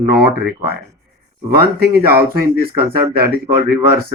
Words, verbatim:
not required. One thing is also in this concept, that is called reverse